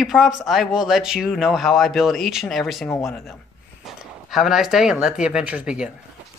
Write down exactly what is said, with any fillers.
props, I will let you know how I build each and every single one of them. Have a nice day and let the adventures begin.